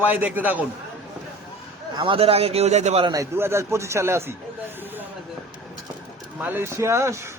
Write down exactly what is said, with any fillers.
সবাই দেখতে থাকুন, আমাদের আগে কেউ যাইতে পারে নাই। দুই হাজার পঁচিশ সালে আছি মালয়েশিয়া।